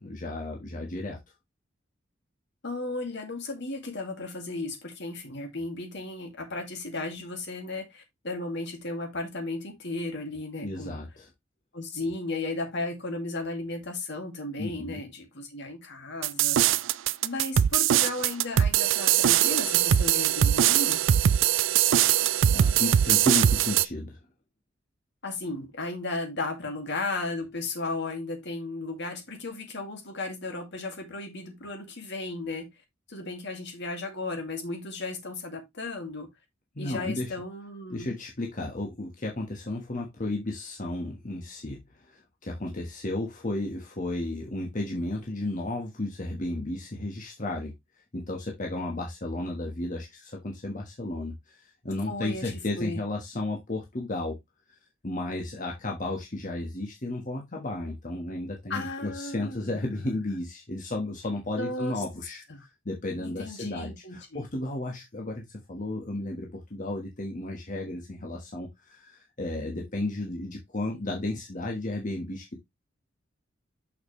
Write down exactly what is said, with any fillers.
Já já direto. Olha, não sabia que dava para fazer isso, porque, enfim, Airbnb tem a praticidade de você, né, normalmente ter um apartamento inteiro ali, né, com Exato. cozinha, e aí dá para economizar na alimentação também, né, Uhum. de cozinhar em casa. Mas Portugal ainda ainda tá tranquila essa questão de Airbnb? Ah, em tranquilo em que sentido? Assim, ainda dá para alugar, o pessoal ainda tem lugares porque eu vi que alguns lugares da Europa já foi proibido para o ano que vem, né. Tudo bem que a gente viaja agora, mas muitos já estão se adaptando e já Não, deixa estão. deixa eu te explicar. O o que aconteceu não foi uma proibição em si. O que aconteceu foi foi um impedimento de novos Airbnb se registrarem. Então você pega uma Barcelona da vida, acho que isso aconteceu em Barcelona. Eu não tenho Foi, acho que certeza em foi. relação a Portugal, mas acabar os que já existem não vão acabar, então ainda tem trocentos Ah, Airbnbs. Eles só só não podem ter novos, nossa, dependendo da entendi, cidade. entendi. Portugal, eu acho que agora que você falou, eu me lembrei, Portugal ele tem umas regras em relação, eh, depende de de quan da densidade de Airbnbs que